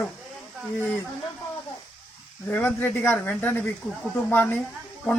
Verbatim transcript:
ఈ రేవంత్ రెడ్డి గారు వెంటనే కుటుంబాన్ని